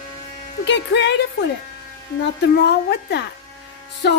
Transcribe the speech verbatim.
Get creative with it. Nothing wrong with that. So